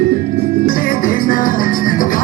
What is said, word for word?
(no speech)